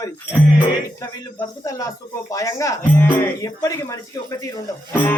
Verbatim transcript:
ఇట్లా వీళ్ళు బతుకుతా లాస్టుకోపాయంగా ఎప్పటికి మనిషికి ఒక తీరు ఉండవు.